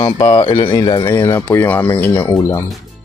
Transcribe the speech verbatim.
Mga pa ilan-ilan, ayan na po yung aming inyong ulam.